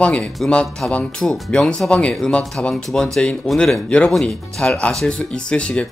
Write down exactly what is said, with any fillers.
서방의 음악 다방 투 명서방의 음악 다방 두 번째인 오늘은 여러분이 잘 아실 수 있으시겠고